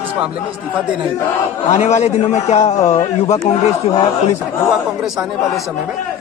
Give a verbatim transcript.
इस मामले में इस्तीफा देना ही था। आने वाले दिनों में क्या युवा कांग्रेस जो है पुलिस युवा कांग्रेस आने वाले समय में